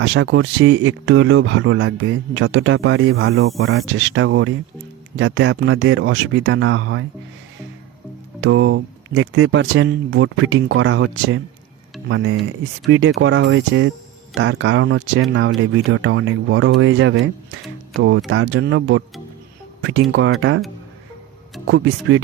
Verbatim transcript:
আশা করছি একটু হলেও ভালো লাগবে। যতটা পারি ভালো করার চেষ্টা করি যাতে আপনাদের অসুবিধা না হয়। তো দেখতে পাচ্ছেন বোট ফিটিং করা হচ্ছে, মানে স্পিডে করা হয়েছে। তার কারণ হচ্ছে না হলে ভিডিওটা অনেক বড় হয়ে যাবে, তো তার জন্য বোট ফিটিং করাটা খুব স্পিড